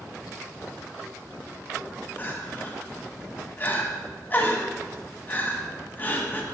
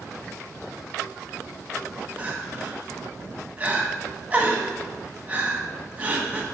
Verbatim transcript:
(no speech)